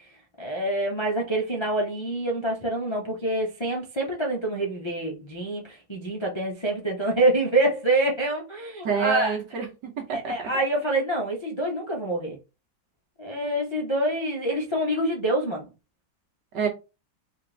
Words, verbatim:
É, mas aquele final ali eu não tava esperando não, porque sempre, sempre tá tentando reviver Jim, e Jim tá tendo, sempre tentando reviver Sam. Ah, é, é, aí eu falei, não, esses dois nunca vão morrer. É, esses dois, eles são amigos de Deus, mano. É.